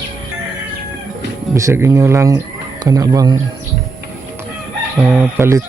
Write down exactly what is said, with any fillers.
bisag inyo lang kana bang uh, palit